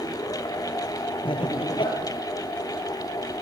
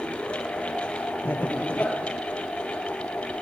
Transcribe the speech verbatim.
(no speech)